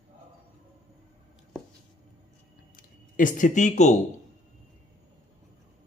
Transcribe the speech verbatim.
स्थिति को